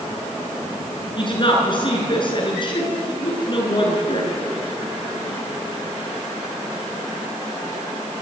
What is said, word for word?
He did not perceive this, and in truth, no more than fear.